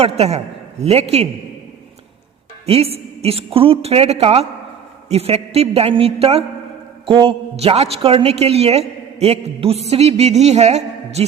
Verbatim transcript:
करते हैं, लेकिन इस स्क्रू थ्रेड का इफेक्टिव डायमीटर को जांच करने के लिए एक दूसरी विधि है